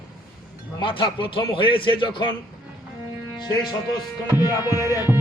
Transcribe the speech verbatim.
মাথা প্রথম হয়েছে যখন, সেই শতস্কন্ধ রাবণের